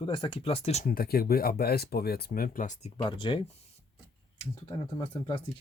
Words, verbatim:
Tutaj jest taki plastyczny, tak jakby A B S powiedzmy, plastik bardziej. Tutaj natomiast ten plastik